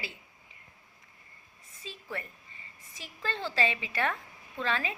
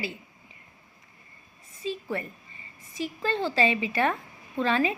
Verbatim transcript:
sequel sequel होता है बेटा पुराने